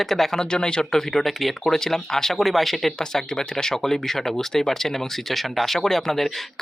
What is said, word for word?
দেখানোর জন্য এই ছোট্ট ভিডিওটা ক্রিয়েট করেছিলাম। আশা করি বাইশে টেট পাস চাকরি প্রার্থীরা সকলেই বিষয়টা বুঝতেই পারছেন এবং সিচুয়েশনটা আশা করি আপনাদের